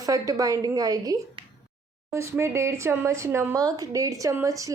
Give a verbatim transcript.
Perfect binding आएगी। उसमें डेढ़ चम्मच नमक, डेढ़ चम्मच